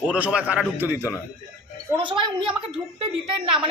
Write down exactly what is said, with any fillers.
পৌরসভায় কারা ঢুকতে দিত না? পৌরসভায় উনি আমাকে ঢুকতে দিতেন না, মানে